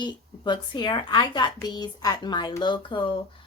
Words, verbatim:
books here. I got these at my local